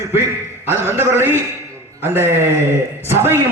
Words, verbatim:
அது வந்தவர்களை அந்த சபையின்